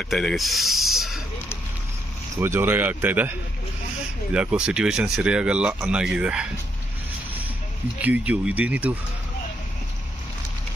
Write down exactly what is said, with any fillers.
ಆಗ್ತಾ ಇದೆ ಗೈಸ್, ತುಂಬ ಜೋರಾಗಿ ಆಗ್ತಾ ಇದೆ. ಯಾಕೋ ಸಿಚುವೇಶನ್ ಸರಿಯಾಗಲ್ಲ ಅನ್ನಾಗಿದೆ. ಅಯ್ಯೋ ಇದೇನಿದು,